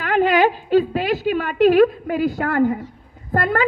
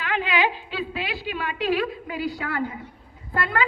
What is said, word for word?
है, इस देश की माटी ही मेरी शान है। सन्मान